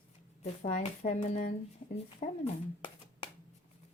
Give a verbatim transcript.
Divine Feminine in feminine.